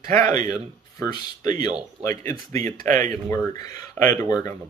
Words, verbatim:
Italian for steel. Like, it's the Italian word. I had to work on the